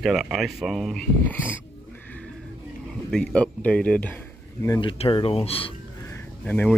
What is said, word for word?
Got an iPhone, the updated Ninja Turtles, and then we